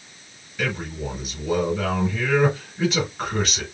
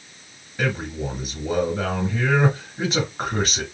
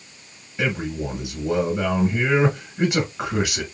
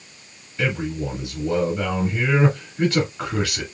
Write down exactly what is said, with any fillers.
Everyone is well down here. It's a cursed